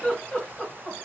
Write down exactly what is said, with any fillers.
(no speech)